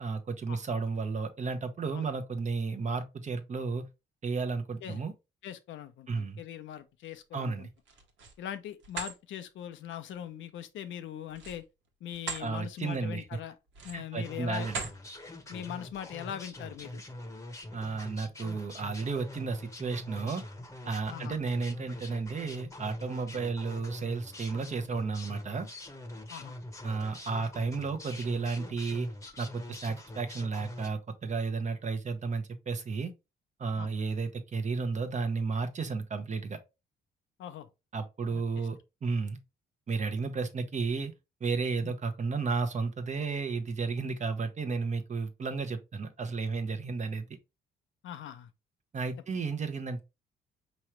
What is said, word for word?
ఆ! కొంచెం ఆ! మిస్ అవ్వడం వల్లో, ఇలాంటప్పుడు అవును. మనం కొన్ని మార్పు చేర్పులు చే చేయాలనుకుంటాము. చేసుకోవాలనుకుంటారు. హ్మ్. కెరీర్ మార్పు అవునండి. చేసుకోవాలనుకుంటారు. ఇలాంటి మార్పు చేసుకోవాల్సిన అవసరం మీకొస్తే మీరు అంటే మీ ఆ! మనసు మాట వచ్చిందండి. వింటారా? ఆహ్, మీరు వచ్చింది ఎలా ఆల్రెడీ. మీ మనసు మాట ఎలా వింటారు మీరు? ఆ! నాకు ఆల్రెడీ వచ్చింది ఆ సిట్యుయేషను. ఆహ్, ఆహా! అంటే నేనేంటంటేనండి ఆటోమొబైల్ సేల్స్ టీమ్‌లో చేసేవాడిననమాట. ఆహా! ఆహ్, ఆ టైంలో కొద్దిగా ఇలాంటి నాకొచ్చే సాటిస్ఫాక్షన్ లేక, కొత్తగా ఏదైనా ట్రై చేద్దామని చెప్పేసి ఆహ్, ఆ! ఏదైతే కెరీర్ ఉందో దాన్ని మార్చేసాను కంప్లీట్‌గా. ఓహో! అప్పుడు మార్చేసారు. హ్మ్. మీరడిగిన ప్రశ్నకి వేరే ఏదో కాకుండా నా సొంతదే ఇది జరిగింది కాబట్టి నేను మీకు విపులంగా చెప్తాను. అసలేమేం జరిగిందనేది. ఆహాహా! అయితే చెప్పండి. ఏం జరిగిందంటే